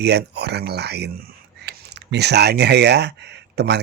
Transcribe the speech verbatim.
orang lain. Misalnya ya, teman